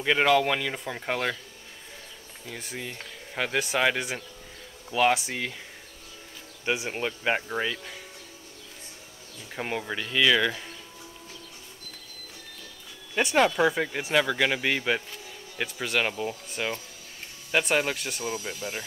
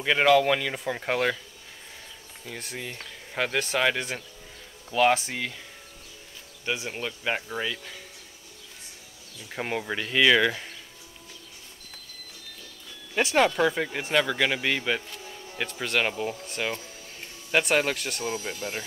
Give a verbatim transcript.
We'll get it all one uniform color. You see how this side isn't glossy, doesn't look that great. You come over to here. It's not perfect, it's never gonna be, but it's presentable. So that side looks just a little bit better.